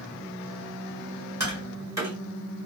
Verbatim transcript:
(no speech)